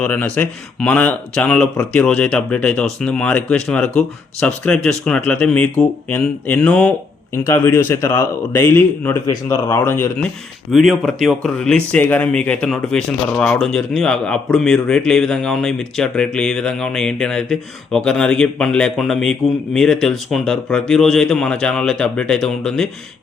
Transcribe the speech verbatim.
ఎవరైనా సరే మన ఛానల్లో ప్రతిరోజు అయితే అప్డేట్ అయితే వస్తుంది. మా రిక్వెస్ట్ మేరకు సబ్స్క్రైబ్ చేసుకున్నట్లయితే మీకు ఎన్నో ఇంకా వీడియోస్ అయితే రా డైలీ నోటిఫికేషన్ ద్వారా రావడం జరుగుతుంది. వీడియో ప్రతి ఒక్కరు రిలీజ్ చేయగానే మీకైతే నోటిఫికేషన్ ద్వారా రావడం జరుగుతుంది. అప్పుడు మీరు రేట్లు ఏ విధంగా ఉన్నాయి, మిర్చి ఆట రేట్లు ఏ విధంగా ఉన్నాయి ఏంటి అని అయితే ఒకరిని అడిగే పని లేకుండా మీకు మీరే తెలుసుకుంటారు. ప్రతిరోజు అయితే మన ఛానల్లో అయితే అప్డేట్ అయితే ఉంటుంది.